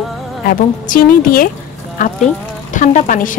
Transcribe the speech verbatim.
এবং চিনি দিয়ে আপনি ঠান্ডা পানির